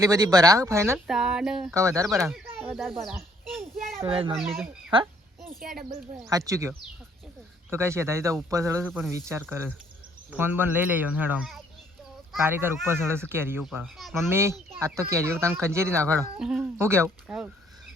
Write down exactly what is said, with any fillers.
એટલી બધી ભરા ફાઇનલ કા વધારે ભરા વધારે ભરા તો ગાઈસ મમ્મી તો હા ઇન્શિયા ડબલ ભરા સાચું કયો તો ગાઈસ શેતાજી તો ઉપર ચડે છે પણ વિચાર કરે ફોન બન લઈ લેજો હેડો કારીગર ઉપર ચડે છે કેરીઓ ઉપર મમ્મી આજ તો કેરીઓ તમે ખંજેરી નાખો હું કેવું